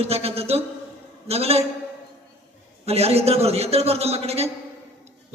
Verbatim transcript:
ಇರ್ತಕ್ಕಂಥದ್ದು. ನಾವೆಲ್ಲ ಅಲ್ಲಿ ಯಾರು ಎದ್ದೇಳಬಾರ್ದು, ಎದ್ದೇಳಬಾರ್ದು ನಮ್ಮ ಕಡೆಗೆ.